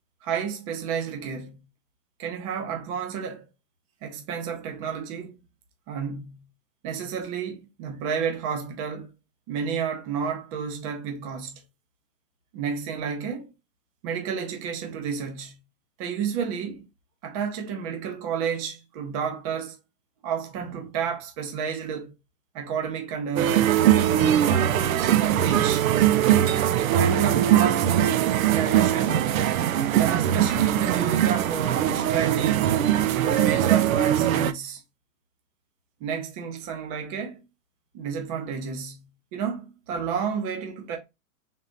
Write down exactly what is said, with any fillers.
high specialized care. Can you have advanced expense of technology and necessarily the private hospital many are not too stuck with cost. Next thing like a medical education to research. They usually attached to medical college to doctors often to tap specialized academic and uh, teaching outreach. The kind of course graduation that especially the use of uh, strategy based on excellence. Next thing something like a disadvantages. You know, the long waiting to time